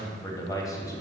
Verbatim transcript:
for devices